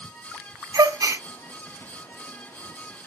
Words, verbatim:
(no speech)